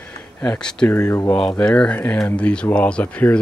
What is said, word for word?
exterior wall there, and these walls up here